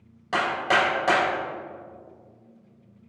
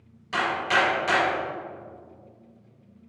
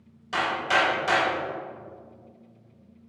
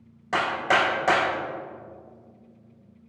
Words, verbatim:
(no speech)